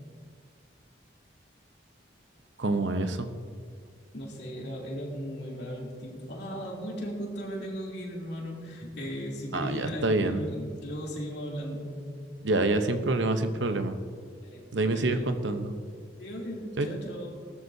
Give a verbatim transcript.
¿Cómo eso? No sé, era, era como muy raro el tipo. Ah, pucha, justo me tengo que ir, hermano. Eh, si Ah, queréis, ya está ahí, bien. luego seguimos hablando. Ya, ya, sin problema, sin problema. Dale, De ahí me sigues contando. sí, obvio. Chao, ¿Eh? chao.